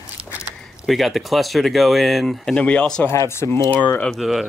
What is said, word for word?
We got the cluster to go in, and then we also have some more of the